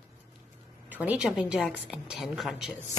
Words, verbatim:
twenty jumping jacks, and ten crunches.